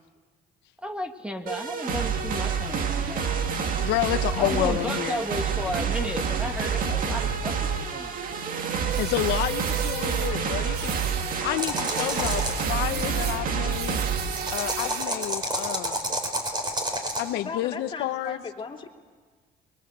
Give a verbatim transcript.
I like Canva. I haven't done it too much on it. Girl, it's a whole world in here. For a minute, and I heard it a lot of stuff. It's a lot you can do with it, buddy. I need to show y'all the flyer that I've made. Uh, I've made, uh, I've made business cards.